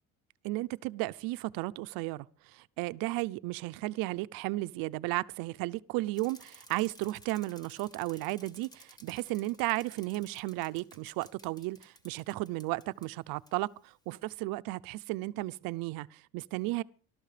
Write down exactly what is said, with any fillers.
إن أنت تبدأ فيه فترات قصيرة، آآ ده هي مش هيخلّي عليك حِمل زيادة، بالعكس هيخلّيك كل يوم عايز تروح تعمل النشاط أو العادة دي، بحيث إن أنت عارف إن هي مش حِمل عليك، مش وقت طويل، مش هتاخد من وقتك، مش هتعطّلك، وفي نفس الوقت هتحس إن أنت مستنيها، مستنيها